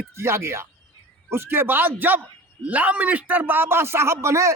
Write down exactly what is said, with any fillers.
किया गया। उसके बाद जब लॉ मिनिस्टर बाबा साहब बने